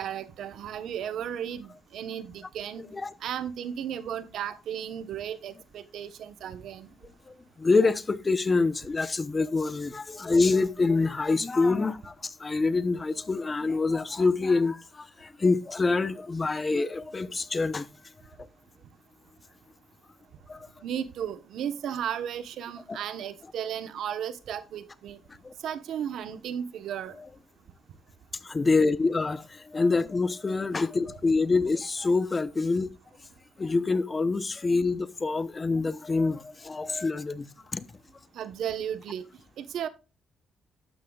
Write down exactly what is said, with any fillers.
character. Have you ever read any Dickens? I am thinking about tackling Great Expectations again. Great Expectations, that's a big one. I read it in high school. I read it in high school and was absolutely en- enthralled by Pep's journey. Me too. Miss Harvesham and Excellent always stuck with me. Such a hunting figure. They really are. And the atmosphere Dickens created is so palpable. You can almost feel the fog and the grim of London. Absolutely. It's a